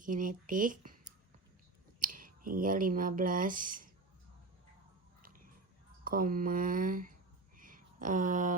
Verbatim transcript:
kinetik hingga lima belas koma